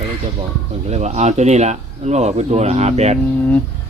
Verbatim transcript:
ก็เลยจะบอกคนก็เลยว่าเอาตัวนี้ละมันว่าบอกเป็นตัวละห้าแปด